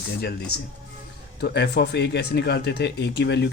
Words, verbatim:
जल्दी से। तो एफ ऑफ ए कैसे निकालते थे, ए की वैल्यू